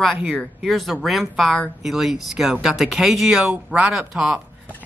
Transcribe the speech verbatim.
Right here, here's the Rimfire Elite Scope. Got the K G O right up top.